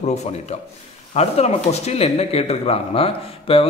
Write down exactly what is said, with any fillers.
Prove பண்ணிட்டோம். அடுத்து நம்ம கொஸ்டினில் என்ன கேட்டிருக்கிறாங்கன்னா, இப்போ